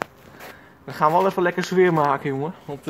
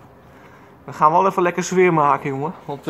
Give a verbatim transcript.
We gaan wel even lekker sfeer maken, jongen. Want